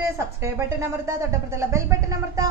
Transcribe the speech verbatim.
Subscribe button അമർത്താം, തൊട്ടപ്പുറത്തുള്ള bell button അമർത്താം.